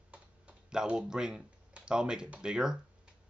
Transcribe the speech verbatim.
that will bring, that will make it bigger.